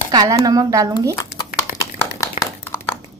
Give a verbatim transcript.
काला नमक डालूंगी।